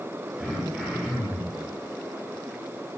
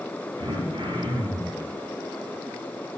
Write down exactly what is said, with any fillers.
(no speech)